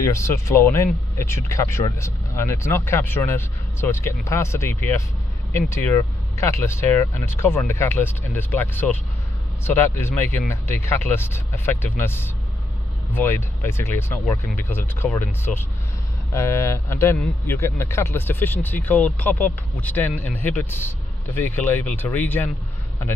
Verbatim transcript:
your soot flowing in, it should capture it, and it's not capturing it, so it's getting past the D P F into your catalyst here, and it's covering the catalyst in this black soot. So that is making the catalyst effectiveness void. Basically, it's not working because it's covered in soot. Uh, and then you're getting a catalyst efficiency code pop up, which then inhibits the vehicle able to regen, and then